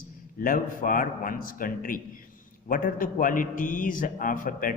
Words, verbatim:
love for one's country. What are the qualities of a